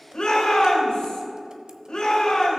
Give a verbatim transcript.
(no speech)